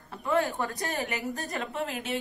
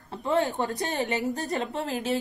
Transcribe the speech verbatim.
അപ്പോൾ കുറച്ച് ലെങ്ത് ചിലപ്പോൾ വീഡിയോ